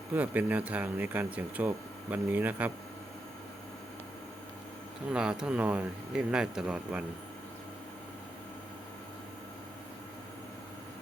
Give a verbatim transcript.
เพื่อเป็นแนวทางในการเสี่ยงโชควันนี้นะครับทั้งลาวทั้งนอยเล่นได้ตลอดวัน